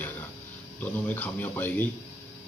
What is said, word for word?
दोनों में खामियां पाई गई